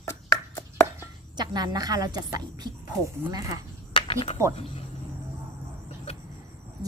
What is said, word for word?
จากนั้นนะคะเราจะใส่พริกผงนะคะพริกป่น